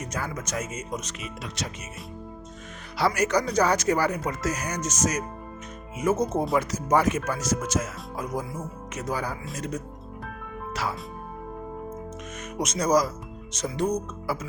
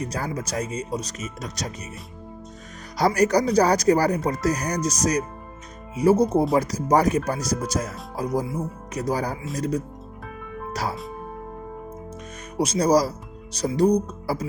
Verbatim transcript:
की जान बचाई गई और उसकी रक्षा की गई। हम एक अन्य जहाज के बारे में पढ़ते हैं जिससे लोगों को बढ़ते बाढ़ के पानी से बचाया, और वो नूह के द्वारा निर्मित था। उसने वह संदूक अपने